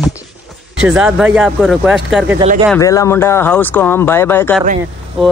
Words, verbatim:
शहजाद भाई आपको रिक्वेस्ट करके चले गए हैं। वेला मुंडा हाउस को हम बाय बाय कर रहे हैं। और